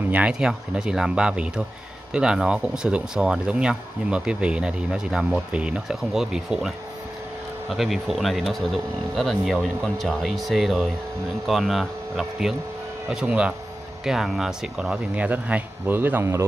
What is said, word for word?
nhái theo thì nó chỉ làm ba vỉ thôi, tức là nó cũng sử dụng sò thì giống nhau, nhưng mà cái vỉ này thì nó chỉ làm một vỉ, nó sẽ không có cái vỉ phụ này. Và cái vỉ phụ này thì nó sử dụng rất là nhiều những con chở i xê rồi những con uh, lọc tiếng. Nói chung là cái hàng uh, xịn của nó thì nghe rất hay. Với cái dòng đối